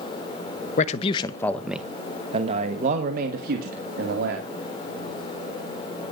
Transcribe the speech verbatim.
Retribution followed me, and I long remained a fugitive in the land.